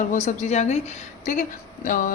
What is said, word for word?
वो सब चीज़ें आ गई, ठीक है।